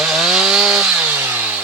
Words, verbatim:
(no speech)